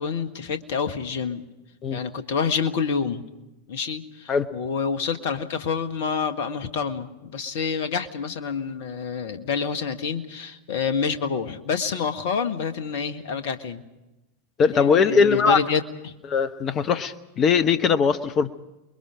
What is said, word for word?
كنت فت أوي في الجيم. مم. يعني كنت بروح الجيم كل يوم. ماشي. حلو. ووصلت على فكرة فورمة بقى محترمة، بس رجعت مثلا آه، بقالي هو سنتين آه، مش بروح، بس مؤخرا بدأت إن أنا إيه أرجع تاني. طب وايه اللي إيه اللي بالنسبة لي منعك ديت. آه، انك ما تروحش؟ ليه ليه كده بوظت الفورم؟